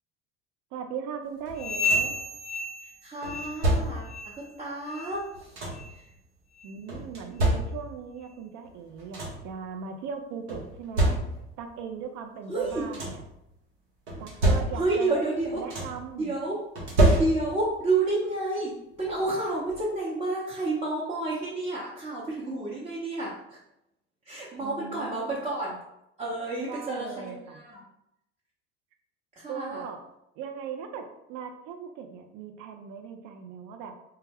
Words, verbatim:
สวัสดีค่ะคุณจ๊ะเอ๋ค่ะคุณตาอืมเหมือนในช่วงนี้เนี่ยคุณจ๊ะเอ๋อยากจะมาเที่ยวภูเก็ตใช่ไหมตักเองด้วยความเป็นเจ้าบ้านเนี่ยตักก็อยากเฮ้ยจะเดี๋ยวเดี๋ยวเดี๋ยวแนะนเดี๋ยวเดี๋ยวรู้ได้ไงไปเอาข่าวมาจากไหนมาใครเมาส์มอยให้เนี่ยข่าวเป็นหูได้ไงเนี่ยำอืเมาส์กันก่อนเมาส์มกันก่อนเอ้ยไปได้เจอใครเลยค่ะมาค่ก็ะยังไงถ้าเกิดมาเที่ยวภูเก็ตเนี่ยมีแผนไว้ในใจไหมว่าแบบ